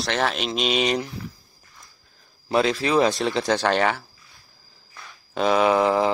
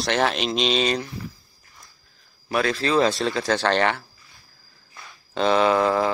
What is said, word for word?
Saya ingin mereview hasil kerja saya. Eh,